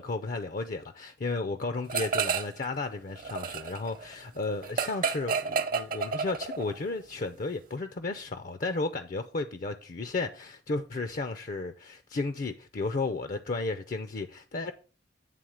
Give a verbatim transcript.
可我不太了解了，因为我高中毕业就来了加拿大这边上学，然后，呃，像是我我们学校，其实我觉得选择也不是特别少，但是我感觉会比较局限，就是像是经济，比如说我的专业是经济，但是